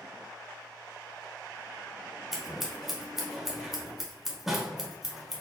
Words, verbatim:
(no speech)